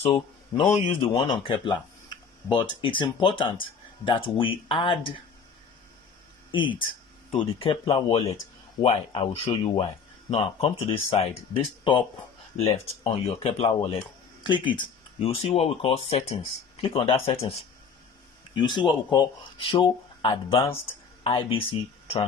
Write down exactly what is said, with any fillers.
So no use the one on Kepler, but it's important that we add it to the Kepler wallet. Why? I will show you why. Now come to this side, this top left on your Kepler wallet, click it. You will see what we call settings. Click on that settings. You will see what we call show advanced I B C transfer.